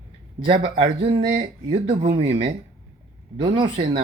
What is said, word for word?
जब अर्जुन ने युद्ध भूमि में दोनों सेना